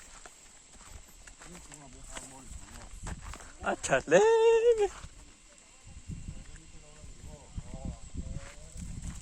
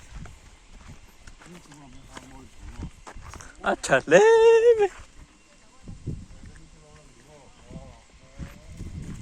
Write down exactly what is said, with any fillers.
아 잘래.